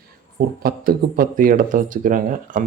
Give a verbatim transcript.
ஒரு பத்துக்கு பத்து இடத்த வச்சுக்கிறாங்க. அந்த